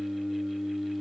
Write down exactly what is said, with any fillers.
(no speech)